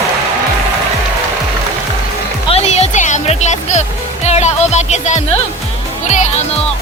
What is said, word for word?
अनि यो चाहिँ हाम्रो क्लासको एउटा ओभा किसान हो पुरै आमा